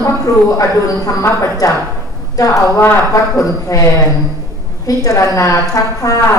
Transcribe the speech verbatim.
พระครูอดุลธรรมประจักษ์เจ้าอาวาสวัดผลแพนพิจารณาทักผ้า